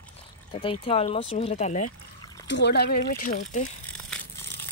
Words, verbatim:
तर आता इथे ऑलमोस्ट भरत आलं आहे. थोडा वेळ मी ठेवते